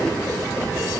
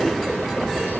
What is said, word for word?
(no speech)